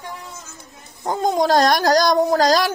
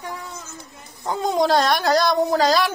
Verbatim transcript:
Huwag mo muna yan. Hayaan mo muna yan.